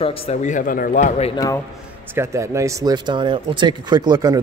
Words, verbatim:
trucks that we have on our lot right now. It's got that nice lift on it. We'll take a quick look under